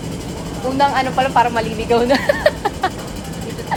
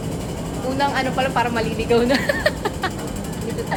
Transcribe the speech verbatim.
Unang ano pala para maliligaw na.